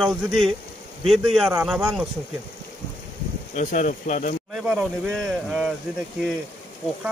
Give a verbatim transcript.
जुदि बे दैया रानाबा आंनाव सोंफिन सार फ्लाड बाराव नैबे जेनाखि अखा